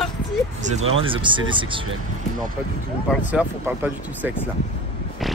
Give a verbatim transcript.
Vous êtes vraiment des obsédés sexuels. Non, pas du tout. On parle surf, on parle pas du tout sexe là.